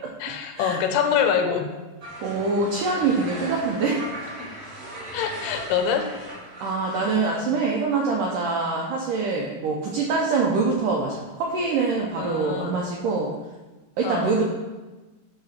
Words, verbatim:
어, 그러니까 찬물 말고. 오, 취향이 되게 뚜렷한데? 너는? 아, 나는 아침에 일어나자마자 사실 뭐 굳이 따지자면 물부터 마셔. 커피는 바로 안 음. 마시고 일단 어. 물